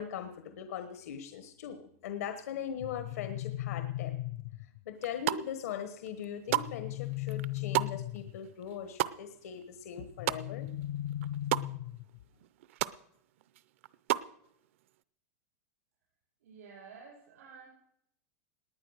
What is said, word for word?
uncomfortable conversations too. And that's when I knew our friendship had depth. But tell me this honestly, do you think friendship should change as people grow or should they stay the same forever? Yes, and